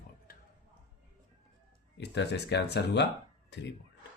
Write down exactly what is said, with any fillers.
Volt. इस तरह से इसका आंसर हुआ थ्री वोल्ट।